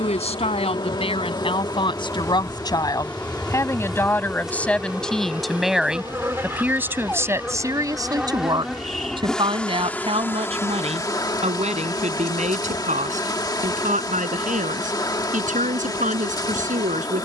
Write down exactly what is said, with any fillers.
who is styled the Baron Alphonse de Rothschild, having a daughter of seventeen to marry, appears to have set seriously to work to find out how much money a wedding could be made to cost, and caught by the hands, he turns upon his pursuers with